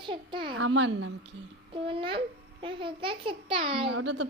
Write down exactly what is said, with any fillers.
আমার নাম কি? তোমার নাম? ওটা তো